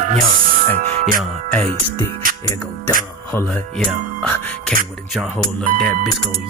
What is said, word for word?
young, ay, young, ay, stick, it go dumb, hold up, yeah, uh, came with a John, hold up, that bitch go